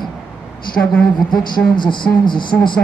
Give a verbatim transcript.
struggle with addictions or sins or suicide.